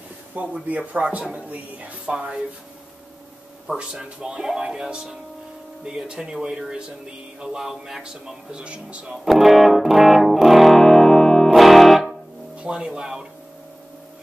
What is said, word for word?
what would be approximately five percent volume, I guess, and the attenuator is in the allow maximum position, so plenty loud.